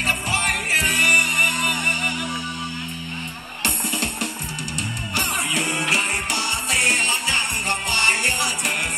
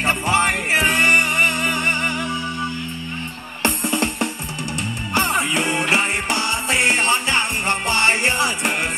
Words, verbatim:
อยู่ในปาร์ตี้ฮอตดังกับไฟเธอ